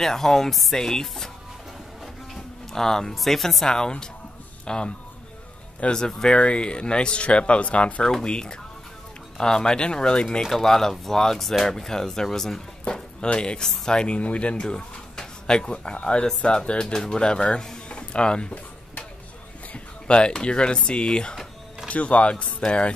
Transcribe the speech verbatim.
at home safe, um, safe and sound. Um, it was a very nice trip. I was gone for a week. Um, I didn't really make a lot of vlogs there because there wasn't really exciting. We didn't do, like, I just sat there, did whatever. Um, but you're gonna see two vlogs there.